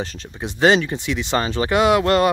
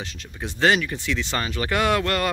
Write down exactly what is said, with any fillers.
relationship, because then you can see these signs. You're like, oh well,